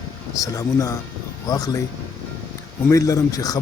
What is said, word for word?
سلامونه واخلئ. امید لرم چې